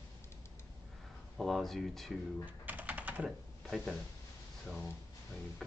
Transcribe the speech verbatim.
allows you to edit, type edit. So you've